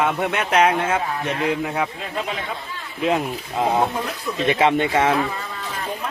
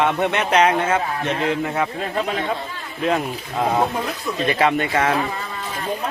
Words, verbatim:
อำเภอแม่แตงนะครับอย่าลืมนะครับเรื่องกิจกรรมในการ